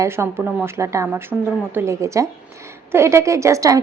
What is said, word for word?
সম্পূর্ণ মশলাটা আমার সুন্দর মতো লেগে যায়। তো এটাকে জাস্ট আমি